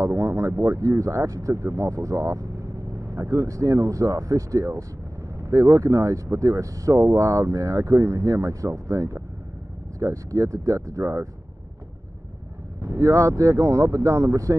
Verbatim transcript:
The one when I bought it used, I actually took the mufflers off. I couldn't stand those uh, fishtails. They look nice, but they were so loud, man. I couldn't even hear myself think. This guy's scared to death to drive. You're out there going up and down the Mercedes